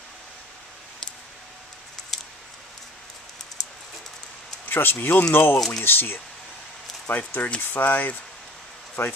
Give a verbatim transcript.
Trust me, you'll know it when you see it. five thirty-five, five